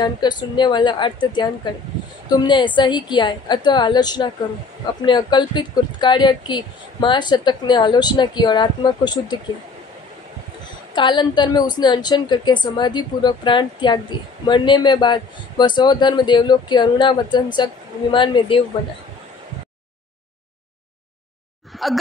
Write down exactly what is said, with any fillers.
जानकर सुनने वाला अर्थ ध्यान करे। तुमने ऐसा ही किया है, अतः आलोचना करो। अपने अकल्पित कृतकार्य की महाशतक ने आलोचना की और आत्मा को शुद्ध किया। कालांतर में उसने अनशन करके समाधि पूर्वक प्राण त्याग दिए। मरने में बाद वह सौधर्म देवलोक के अरुणावतंसक विमान में देव बना।